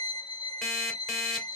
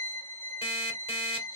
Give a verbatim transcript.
(no speech)